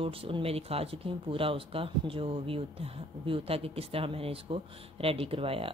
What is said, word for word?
Fruits उनमें दिखा चुकी हूँ पूरा उसका जो व्यू था व्यू था कि किस तरह मैंने इसको रेडी करवाया।